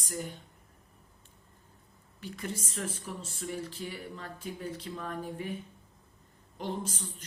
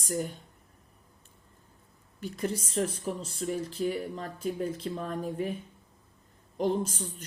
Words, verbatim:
bir kriz söz konusu, belki maddi belki manevi olumsuz